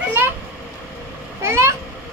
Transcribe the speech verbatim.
Lele. Lele.